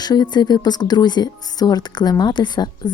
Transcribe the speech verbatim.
Цей випуск, друзі, сорт клематиса